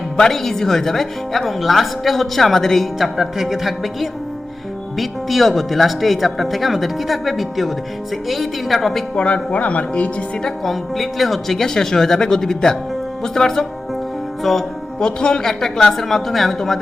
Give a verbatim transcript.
একবারই ইজি হয়ে যাবে। এবং লাস্টে হচ্ছে আমাদের এই চ্যাপ্টার থেকে থাকবে কি বৃত্তীয় গতি, লাস্টে এই চ্যাপ্টার থেকে আমাদের কি থাকবে বৃত্তীয় গতি। সো এই তিনটা টপিক পড়ার পর আমার এইচএসসিটা কমপ্লিটলি হচ্ছে গিয়ে শেষ হয়ে যাবে গতিবিদ্যা, বুঝতে পারছো? সো প্রথম একটা ক্লাসের মাধ্যমে আমি তোমাদের